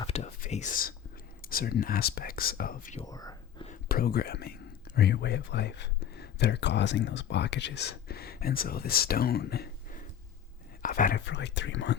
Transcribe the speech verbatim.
have to face certain aspects of your programming or your way of life that are causing those blockages. And so this stone, I've had it for like three months.